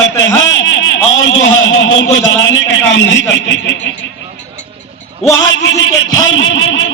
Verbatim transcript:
करते हैं और जो है उनको जलाने का काम नहीं करते। वहाँ किसी के धर्म